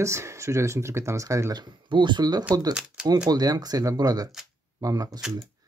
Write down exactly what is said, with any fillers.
Shu joyda tushuntirib ketamiz, xaridlar. Bu usulda xuddi o'ng qo'lda ham qilsanglar bo'ladi. Mana bunaqa usulda.